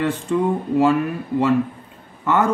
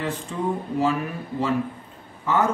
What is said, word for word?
equals to one one. R